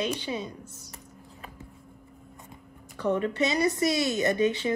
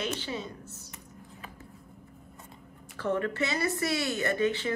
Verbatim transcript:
Congratulations. Codependency, addiction.